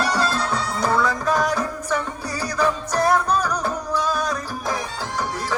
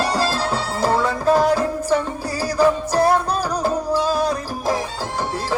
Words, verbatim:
മുളങ്കാരിൻ സംഗീതം ചേർന്നൊഴുകും